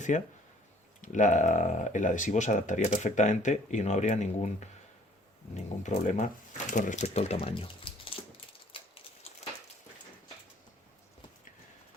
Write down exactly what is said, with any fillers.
la, el adhesivo se adaptaría perfectamente y no habría ningún, ningún problema con respecto al tamaño.